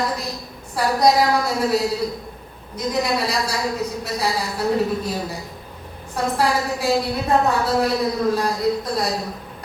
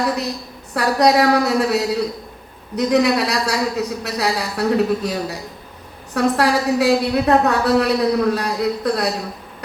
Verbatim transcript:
സർക്കാരാമം എന്ന പേരിൽ ദ്വിദിന കലാസാഹിത്യ ശില്പശാല സംഘടിപ്പിക്കുകയുണ്ടായി. സംസ്ഥാനത്തിന്റെ വിവിധ ഭാഗങ്ങളിൽ നിന്നുമുള്ള എഴുത്തുകാരും